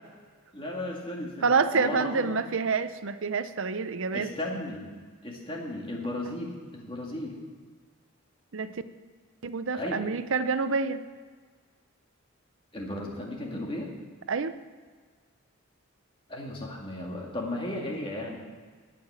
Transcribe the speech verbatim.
لا لا استني استني خلاص يا فندم، ما فيهاش ما فيهاش تغيير اجابات. استني استني البرازيل البرازيل التي موجودة في أيوة. امريكا الجنوبية. البرازيل في امريكا الجنوبية؟ ايوه ايوه صح. ما هي طب ما هي هي يعني